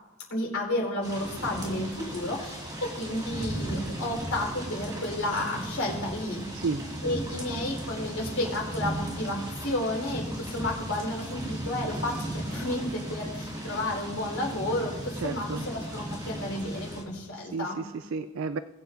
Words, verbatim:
di avere un lavoro stabile in futuro e quindi ho optato per quella scelta lì. Sì. E i miei poi mi ho spiegato la motivazione e tutto sommato quando ho capito eh, lo faccio certamente per trovare un buon lavoro, tutto sommato certo. Se la sono prendere bene come scelta. Sì, sì, sì, sì. Eh, beh.